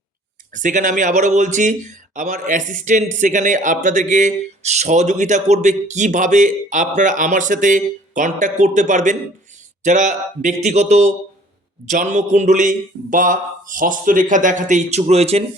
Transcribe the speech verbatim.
সেখানে আমি আবারও বলছি, আমার অ্যাসিস্ট্যান্ট সেখানে আপনাদেরকে সহযোগিতা করবে কিভাবে আপনারা আমার সাথে কন্ট্যাক্ট করতে পারবেন। যারা ব্যক্তিগত জন্মকুণ্ডলী বা হস্তরেখা দেখাতে ইচ্ছুক রয়েছেন